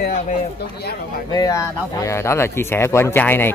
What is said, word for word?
Về, về, về, đó là chia sẻ của anh trai này.